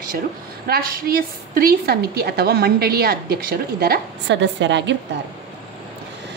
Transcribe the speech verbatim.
ಅಧ್ಯಕ್ಷರು, ರಾಷ್ಟ್ರೀಯ ಸ್ತ್ರೀ ಸಮಿತಿ ಅಥವಾ ಮಂಡಳಿಯ ಅಧ್ಯಕ್ಷರು ಇದರ ಸದಸ್ಯರಾಗಿರ್ತಾರೆ.